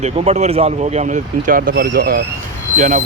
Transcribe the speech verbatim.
देखो बट वो रिजॉल्व हो गया, हमने तीन चार दफ़ा या ना